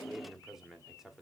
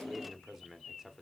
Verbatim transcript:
Imprisonment, except for